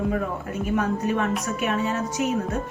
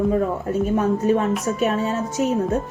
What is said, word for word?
ോ അല്ലെങ്കിൽ monthly once ഒക്കെയാണ് ഞാനത് ചെയ്യുന്നത്.